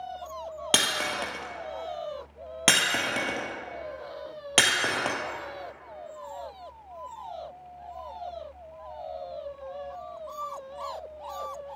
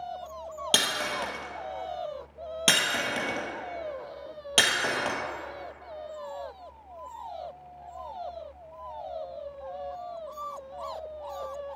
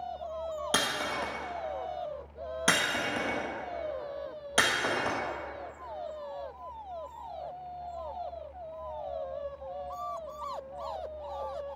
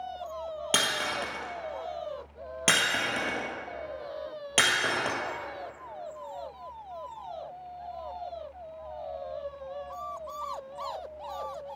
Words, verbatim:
(no speech)